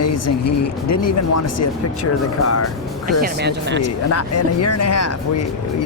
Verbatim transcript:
Amazing. He didn't even want to see a picture of the car. Chris I can't imagine McPhee. that. And I, in a year and a half, we, we